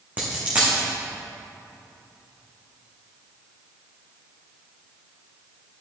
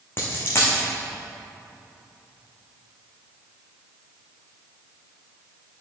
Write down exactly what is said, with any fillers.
(no speech)